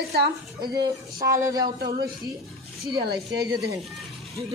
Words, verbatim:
এই যে চালের ওটাও লইছি সিরিয়াল আছে এই যে দেখেন